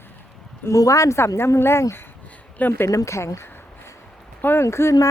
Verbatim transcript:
หมู่บ้านสัมย่ำแรงเริ่มเป็นน้ำแข็งเพราะกลางคืนมา